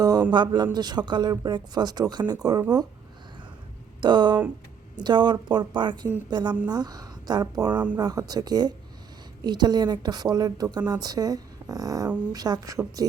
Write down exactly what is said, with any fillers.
তো ভাবলাম যে সকালের ব্রেকফাস্ট ওখানে করব। তো যাওয়ার পর পার্কিং পেলাম না, তারপর আমরা হচ্ছে গিয়ে ইটালিয়ান একটা ফলের দোকান আছে, শাকসবজি